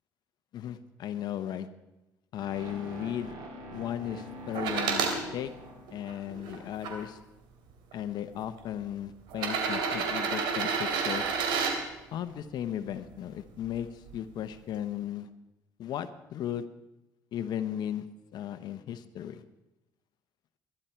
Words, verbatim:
Hmm. I know, right? I read one historian take and the others, and they often paint completely different pictures of the same event. You know, it makes you question what truth even means uh, in history.